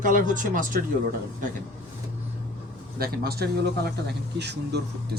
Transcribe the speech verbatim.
Colour হচ্ছে mustard ইয়েলোটা, দেখেন দেখেন মাস্টার্ড ইয়েলো কালারটা দেখেন কি সুন্দর ফুটতেছে।